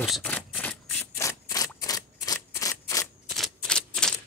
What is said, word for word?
Oops.